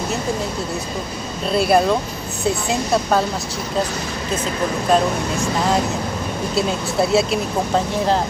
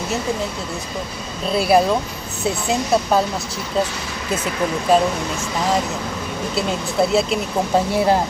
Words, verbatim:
Independientemente de esto, regaló sesenta palmas chicas que se colocaron en esta área y que me gustaría que mi compañera